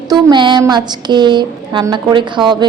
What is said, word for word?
তো ম্যাম আজকে রান্না করে খাওয়াবে